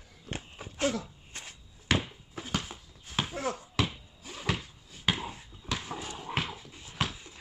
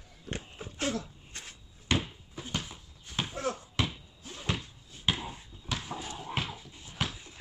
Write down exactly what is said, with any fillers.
아이고. 아이고.